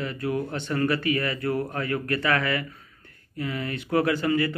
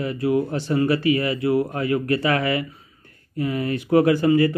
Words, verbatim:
जो असंगति है, जो अयोग्यता है, इसको अगर समझे तो